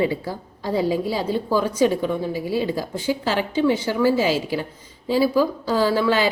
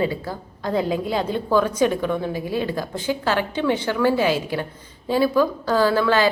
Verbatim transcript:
എടുക്കാം, അതല്ലെങ്കിൽ അതിൽ കുറച്ചെടുക്കണമെന്നുണ്ടെങ്കിൽ എടുക്കാം. പക്ഷെ കറക്റ്റ് മെഷർമെൻ്റ് ആയിരിക്കണം. ഞാനിപ്പം നമ്മൾ